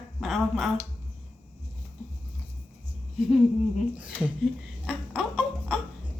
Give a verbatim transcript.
มาเอามาเอาเอาเอาเอาเอา